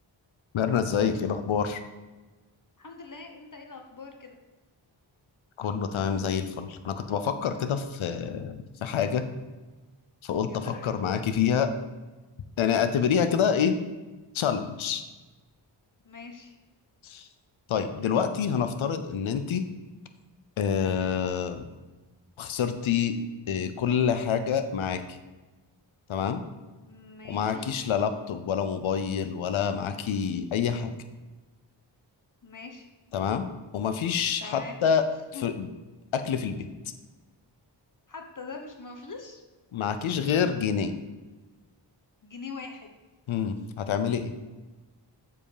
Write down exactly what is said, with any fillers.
ميرنا، ازيك؟ ايه الاخبار؟ الحمد لله. انت ايه الاخبار كده؟ كله تمام زي الفل. انا كنت بفكر كده في في حاجه، فقلت يا ترى افكر ايه؟ معاكي فيها. يعني اعتبريها كده ايه، تشالنج. ماشي. طيب دلوقتي هنفترض ان انت آه خسرتي آه كل حاجه معاكي، تمام؟ ماشي. ومعاكيش لا لابتوب ولا موبايل ولا معاكي اي حاجه، ماشي. تمام؟ ومفيش تمام. حتى في اكل في البيت. حتى ده مش مفيش. معاكيش غير جنيه. جنيه واحد؟ هم، هتعملي ايه؟